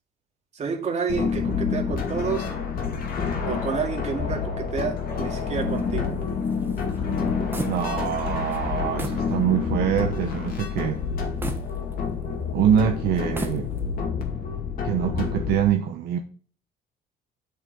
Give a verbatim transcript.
Salir con alguien que coquetea con todos o con alguien que nunca coquetea ni siquiera contigo. No, eso está muy fuerte. Se me hace que una que, que no coquetea ni conmigo.